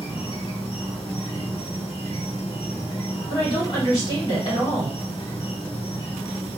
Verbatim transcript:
But I don't understand it at all.